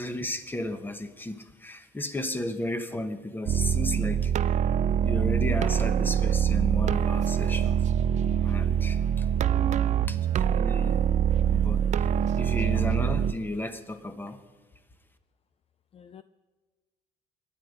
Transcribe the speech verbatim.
really scared of as a kid? This question is very funny because it seems like you already answered this question in one of our sessions, and but if it is another thing you'd like to talk about.